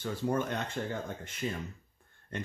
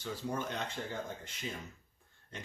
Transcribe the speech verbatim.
So it's more like, actually I got like a shim.